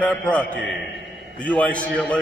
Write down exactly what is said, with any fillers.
Pat Brockie, the U I C L A